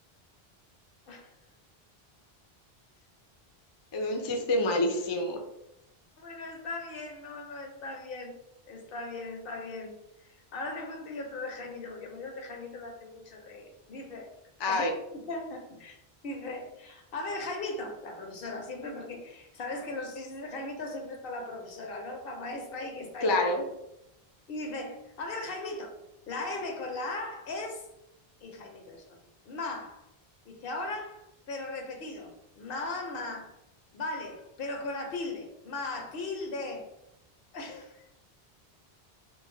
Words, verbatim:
Es un chiste malísimo. Bueno, está bien, no, no, está bien, está bien, está bien. Ahora te cuento yo otro de Jaimito, porque a mí los de Jaimito me hacen mucho reír. Dice, a ver. Dice, a ver, Jaimito, la profesora, siempre, porque sabes que los chistes de Jaimito siempre está la profesora, ¿no? La maestra ahí que está ahí. Claro. Y dice, a ver, Jaimito, la M con la A es, y Jaimito responde, ma. Dice, ahora, pero repetido, mamá. Vale, pero con la tilde, ma tilde.